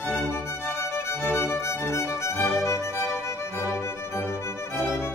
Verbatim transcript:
(no speech)